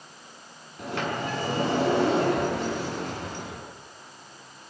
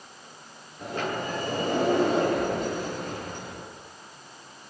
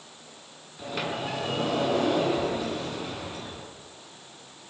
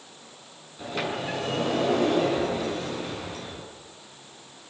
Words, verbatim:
(no speech)